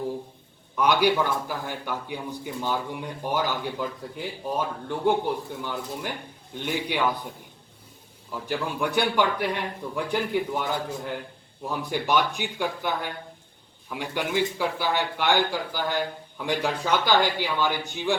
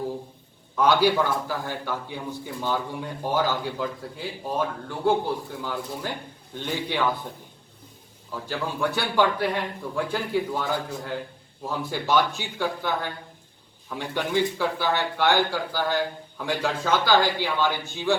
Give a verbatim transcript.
आगे बढ़ाता है ताकि हम उसके मार्गों में और आगे बढ़ सके और लोगों को उसके मार्गों में लेके आ सके। और जब हम वचन पढ़ते हैं तो वचन के द्वारा जो है वो हमसे बातचीत करता है, हमें कन्विंस करता है, कायल करता है, हमें दर्शाता है कि हमारे जीवन